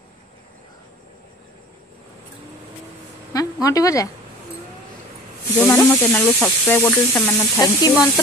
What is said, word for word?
हाँ घंटी बजा जो मैंने मो चैनल को सब्सक्राइब करते हैं थैंक यू।